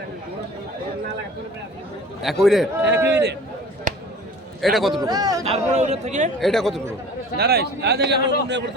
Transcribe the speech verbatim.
একই রেট একই রেট এটা কত টাকা তারপরে ওটা থেকে এটা কত টাকা দাঁড়াইস আজ থেকে আমার